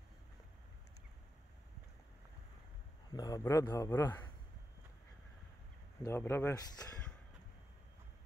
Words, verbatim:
Dobro, dobro. Dobro vest.